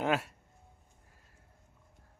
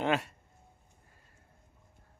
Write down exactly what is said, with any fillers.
Ah.